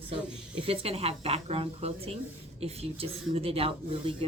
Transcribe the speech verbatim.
So if it's going to have background quilting, if you just smooth it out really good.